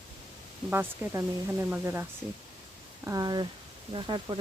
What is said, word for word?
Basket আমি এখানের মাঝে রাখছি। আর রাখার পরে